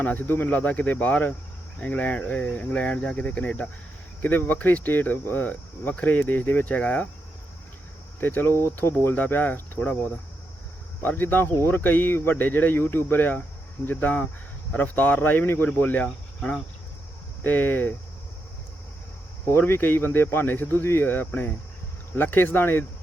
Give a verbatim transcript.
ਨਾ ਸਿੱਧੂ ਮੈਨੂੰ ਲੱਗਦਾ ਕਿਤੇ ਬਾਹਰ ਇੰਗਲੈਂਡ ਇੰਗਲੈਂਡ ਜਾਂ ਕਿਤੇ ਕੈਨੇਡਾ ਕਿਤੇ ਵੱਖਰੀ ਸਟੇਟ ਵੱਖਰੇ ਦੇਸ਼ ਦੇ ਵਿੱਚ ਹੈਗਾ ਆ, ਅਤੇ ਚਲੋ ਉੱਥੋਂ ਬੋਲਦਾ ਪਿਆ ਥੋੜ੍ਹਾ ਬਹੁਤ। ਪਰ ਜਿੱਦਾਂ ਹੋਰ ਕਈ ਵੱਡੇ ਜਿਹੜੇ ਯੂਟਿਊਬਰ ਆ, ਜਿੱਦਾਂ ਰਫਤਾਰ ਰਾਹੀਂ ਵੀ ਨਹੀਂ ਕੁਝ ਬੋਲਿਆ ਹੈ ਨਾ, ਅਤੇ ਹੋਰ ਵੀ ਕਈ ਬੰਦੇ, ਭਾਨੇ ਸਿੱਧੂ ਦੀ ਆਪਣੇ ਲੱਖੇ ਸਿਧਾਣੇ